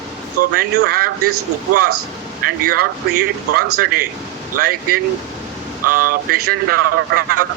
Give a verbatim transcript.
So when you have this upvas and you have to eat once a day, like in uh, patient